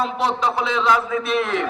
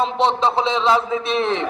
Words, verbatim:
সম্পদ দখলের রাজনীতি।